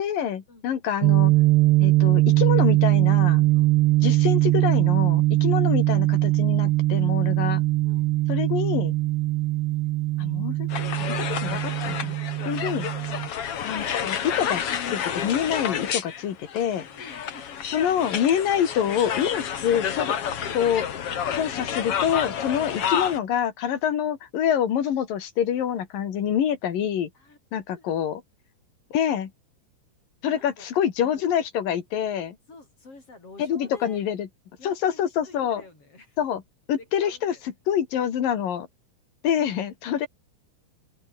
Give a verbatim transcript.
で、なんかあうーの、えっと、生き物みたいん。な、じゅっセンチぐらいの生き物みたいな形になってて、モールが。うん。それに、あ、モールそんなことなかったかな。それに、えっと、糸がついてて、見えない糸がついてて、その見えない糸をうまく、そこう、操作すると、その生き物が体の上をもぞもぞしてるような感じに見えたり、なんかこう、ねえ、それがすごい上手な人がいて、そう、それさ、路テレビとかに上で入れるそうそうそうそうやってる人いそう。たよね。そう、売ってる人がすっごい上手なの。で、それ